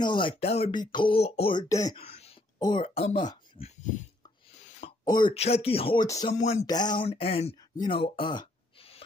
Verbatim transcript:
know, like that would be cool. Or they, or um, uh, or Chucky holds someone down and you know, uh,